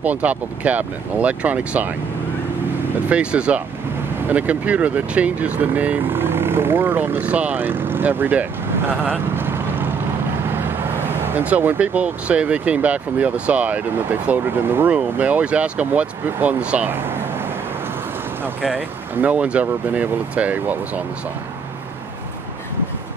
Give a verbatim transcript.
on top of a cabinet, an electronic sign that faces up, and a computer that changes the name, the word on the sign every day. Uh-huh. And so when people say they came back from the other side and that they floated in the room, they always ask them what's on the sign. Okay. And no one's ever been able to tell you what was on the sign.